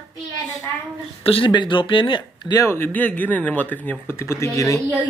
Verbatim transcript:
Tapi ada tangga. Terus ini backdropnya ini dia dia gini nih motifnya putih-putih ya, gini. Iya, iya.